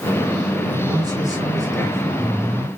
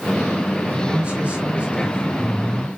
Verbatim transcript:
Once this one is dead.